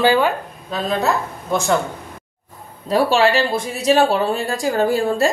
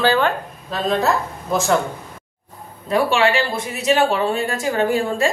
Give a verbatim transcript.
আমরা এবার রান্নাটা বসাবো। দেখো কড়াইটা আমি বসিয়ে দিয়েছিলাম, গরম হয়ে গেছে। এবার আমি এর মধ্যে